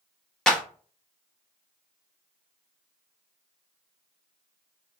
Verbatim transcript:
(no speech)